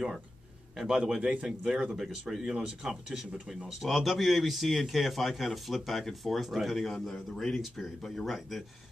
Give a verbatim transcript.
York. And by the way, they think they're the biggest radio. You know, there's a competition between those two. Well, W A B C and K F I kind of flip back and forth right. depending on the, the ratings period. But you're right. The,